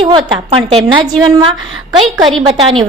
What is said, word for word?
હોતા પણ તેમના જીવનમાં કંઈ કરી બતાવવાની